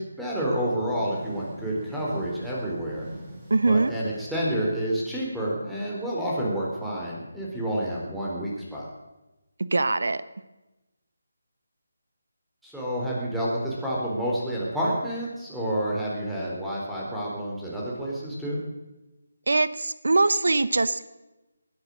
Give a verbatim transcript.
It's better overall if you want good coverage everywhere, but Hmm. an extender is cheaper and will often work fine if you only have one weak spot. Got it. So, have you dealt with this problem mostly in apartments, or have you had Wi Fi problems in other places too? It's mostly just